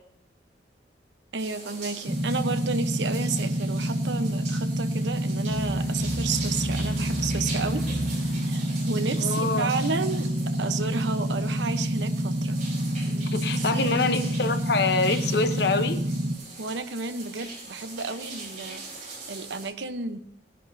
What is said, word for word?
ايوه فهماكي. انا برضو نفسي قوي اسافر، وحاطه خطه كده ان انا اسافر سويسرا. انا بحب سويسرا قوي، ونفسي اوه. فعلا ازورها واروح اعيش هناك فتره. تعرفي ان انا نفسي اروح ريف سويسرا قوي. وانا كمان بجد بحب قوي ال- الاماكن